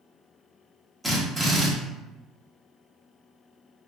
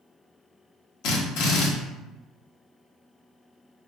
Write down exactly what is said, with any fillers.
(no speech)